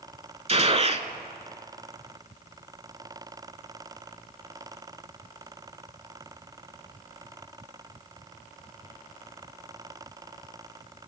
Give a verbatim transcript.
(no speech)